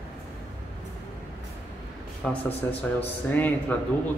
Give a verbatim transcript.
Faça acesso aí ao centro, adulto,